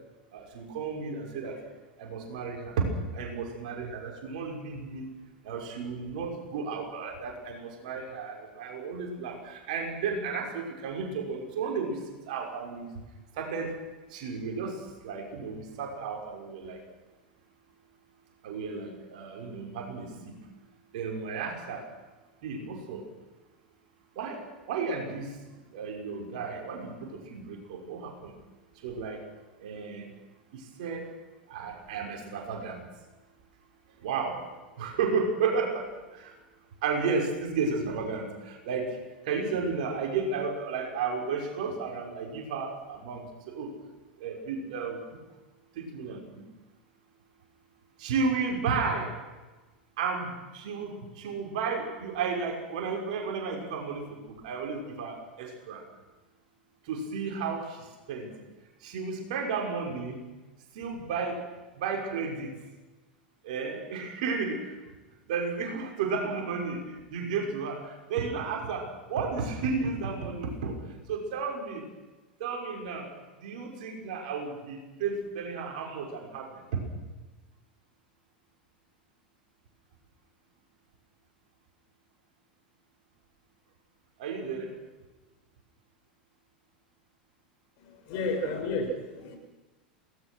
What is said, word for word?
Uh, she will call me and say that I must marry her. I must marry her. That she will not leave me. That she will not go out. Uh, that I must marry her. I will always laugh. And then I asked her, okay, can we talk on it? So one day we sit out and we started chilling. We just like, you know, we sat out and we were like, and we were like, uh, you know, having a sip. Then I asked her, babe, what's up? Why, why and this, uh, you know, guy? Why did both of you break up? What happened? She was like, eh, he said, I, I am extravagant. Wow. And yes, this girl is extravagant. Like, can you tell me now? I give, I, like, I, when she comes around, I give her amount to say, oh, uh, babe, um, take me now. She will buy. And she will she will buy. I like when I whenever I give her money for book, I always give her extra to see how she spends. She will spend that money, still buy buy credits. Eh? That is equal to that money you gave to her. Then you now ask her, what did she use that money for? So tell me, tell me now, do you think that I will be faithful telling her how much I'm having? Are you there? Yeah, I'm here.